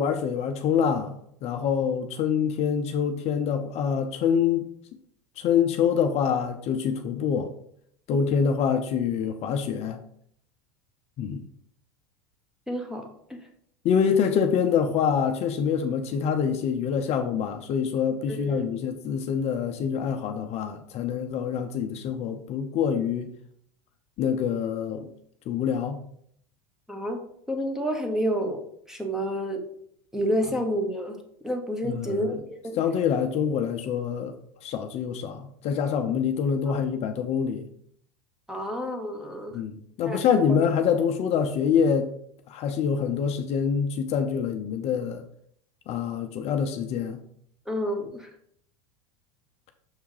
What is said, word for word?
玩水、玩冲浪，然后春天、秋天的呃春春秋的话就去徒步，冬天的话去滑雪。嗯，挺好。因为在这边的话，确实没有什么其他的一些娱乐项目嘛，所以说必须要有一些自身的兴趣爱好的话，才能够让自己的生活不过于那个就无聊。啊，多伦多还没有什么娱乐项目呢，那不是觉得呃，相对来中国来说少之又少，再加上我们离多伦多还有一百多公里。啊，嗯，那不像你们还在读书的，学业还是有很多时间去占据了你们的啊、主要的时间。嗯，